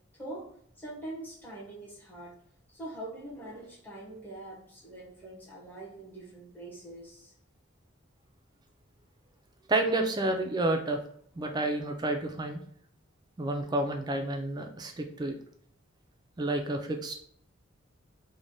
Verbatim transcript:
Though sometimes timing is hard. So, how do you manage time gaps when friends are live in different places? Time gaps are uh, tough, but I you know try to find one common time and uh, stick to it, like a fixed